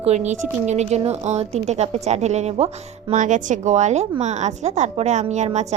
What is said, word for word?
করে নিয়েছি। তিনজনের জন্য তিনটে কাপে চা ঢেলে নেব। মা গেছে গোয়ালে, মা আসলে তারপরে আমি আর মা চা